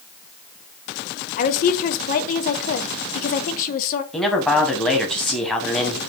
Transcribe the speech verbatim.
I received her as politely as I could, because I think she was sore. He never bothered later to see how the men